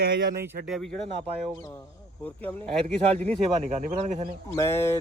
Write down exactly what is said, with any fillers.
ਇਹ ਜਾਂ ਨਹੀਂ ਛੱਡਿਆ ਵੀ ਜਿਹੜਾ ਨਾ ਪਾਇਆ ਹੋਵੇ। ਹੋਰ ਕੀ ਹਮਨੇ ਐਤਕੀ ਸਾਲ ਜਿੰਨੀ ਸੇਵਾ ਨਹੀਂ ਕਰਨੀ ਪਤਾ ਕਿਸੇ ਨੇ। ਮੈਂ